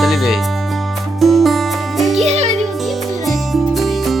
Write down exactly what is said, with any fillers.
Salih Bey.